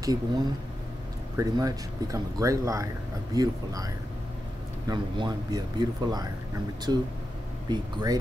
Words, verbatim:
Keep it one, pretty much become a great liar, a beautiful liar. Number one, be a beautiful liar. Number two, be great